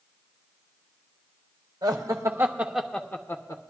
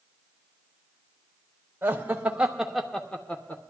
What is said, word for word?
(no speech)